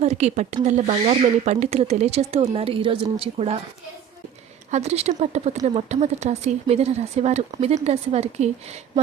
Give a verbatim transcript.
వారికి పట్టిందల్ల బంగారమని పండితులు తెలియజేస్తూ ఉన్నారు. ఈ రోజు నుంచి కూడా అదృష్టం పట్టబోతున్న మొట్టమొదటి రాశి మిథున రాశి వారు. మిథున రాశి వారికి